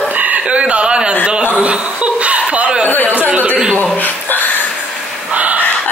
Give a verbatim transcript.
여기 나란히 앉아가지고 바로 옆에 영상도 찍고.